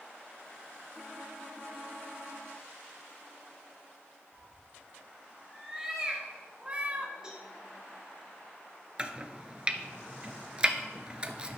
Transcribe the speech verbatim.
(no speech)